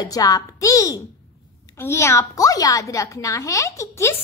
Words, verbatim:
जाप्ती। ये आपको याद रखना है कि किस